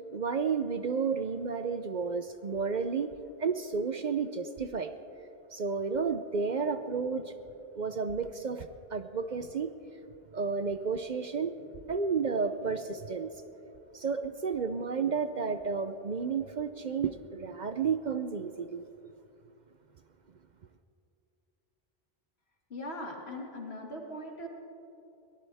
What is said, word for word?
why widow remarriage was morally and socially justified. So, you know, their approach was a mix of advocacy, uh, negotiation, and uh, persistence. So, it's a reminder that uh, meaningful change rarely comes easily. Yeah, and another point